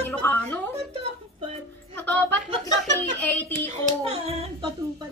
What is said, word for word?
Ilocano. Patupat. Patupat. What's the P A T O? Patupat.